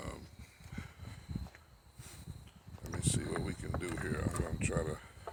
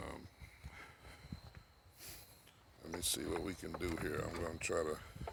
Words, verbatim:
Um, let me see what we can do here. I'm going to try to